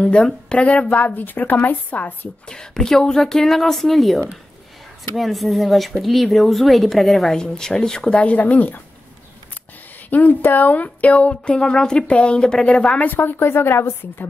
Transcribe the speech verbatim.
pra gravar vídeo, pra ficar mais fácil. Porque eu uso aquele negocinho ali, ó. Tá vendo esse negócio de pôr livre? Eu uso ele pra gravar, gente. Olha a dificuldade da menina. Então, eu tenho que comprar um tripé ainda pra gravar, mas qualquer coisa eu gravo sim, tá bom?